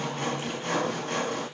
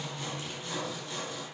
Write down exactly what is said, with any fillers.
(no speech)